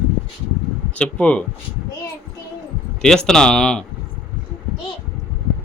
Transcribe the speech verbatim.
చెప్పు. తీస్తున్నా.